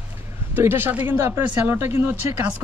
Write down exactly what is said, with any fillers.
তো এটার সাথে কিন্তু আপনার স্যালোয়ারটা কিন্তু হচ্ছে কাজ